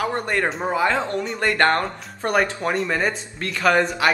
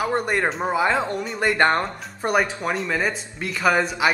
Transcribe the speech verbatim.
An hour later, Mariah only lay down for like twenty minutes because I